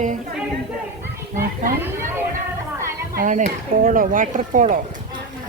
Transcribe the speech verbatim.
ആണ് polo, water polo.